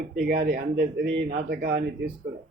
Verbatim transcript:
గారి అందరి నాటకాన్ని తీసుకుని